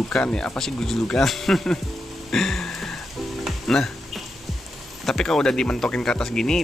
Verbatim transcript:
Bukan ya, apa sih gujulukan? Nah, tapi kalau udah dimentokin ke atas gini,